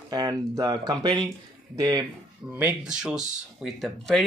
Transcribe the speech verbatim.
and the company, they make the shoes with a very